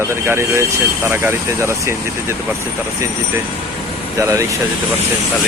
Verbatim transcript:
যাদের গাড়ি রয়েছে তারা গাড়িতে, যারা সিএনজিতে যেতে পারছে তারা সিএনজিতে, যারা রিক্সা যেতে পারছে তারা